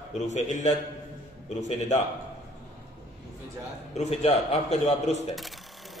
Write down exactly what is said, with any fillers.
हुरूफ इल्लत, हुरूफ Nida, हुरूफ jar. आपका जवाब दुरुस्त है।